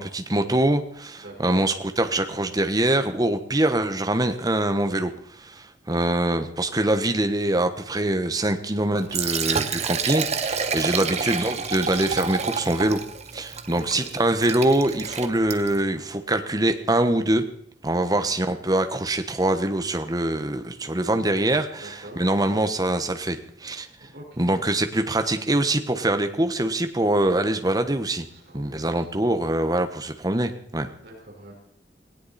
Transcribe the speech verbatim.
petite moto, euh, mon scooter que j'accroche derrière, ou au pire, je ramène un, mon vélo. Euh, parce que la ville, elle est à, à peu près cinq kilomètres du camping, et j'ai l'habitude donc d'aller faire mes courses en vélo. Donc si tu as un vélo, il faut, le, il faut calculer un ou deux. On va voir si on peut accrocher trois vélos sur le, sur le van derrière, mais normalement ça, ça le fait. Donc c'est plus pratique, et aussi pour faire les courses, et aussi pour euh, aller se balader aussi, les alentours, euh, voilà, pour se promener. Ouais.